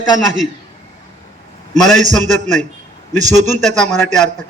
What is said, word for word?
का नाही मलाही समजत नाही, मी शोधून त्याचा मराठी अर्थ